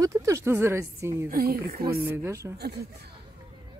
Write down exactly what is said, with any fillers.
Вот это что за растение такое прикольное даже? Этот...